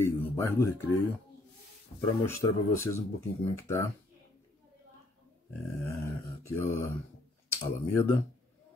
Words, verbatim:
no bairro do Recreio, para mostrar para vocês um pouquinho como é que tá. É, aqui ó, Alameda,